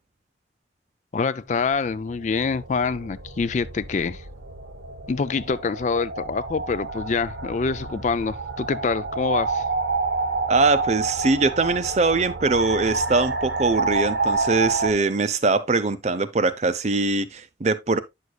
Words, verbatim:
Hola, ¿qué tal? Muy bien, Juan. Aquí fíjate que un poquito cansado del trabajo, pero pues ya me voy desocupando. ¿Tú qué tal? ¿Cómo vas? Ah, pues sí, yo también he estado bien, pero he estado un poco aburrido, entonces eh, me estaba preguntando por acá si de por